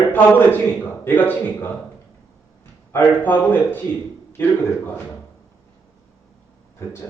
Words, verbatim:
알파분의 t니까 얘가 t니까 알파분의 t 이렇게 될 거 아니야. 됐지?